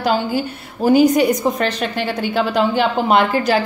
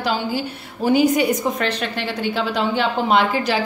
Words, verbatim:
बताऊंगी, उन्हीं से इसको फ्रेश रखने का तरीका बताऊंगी। आपको मार्केट जाके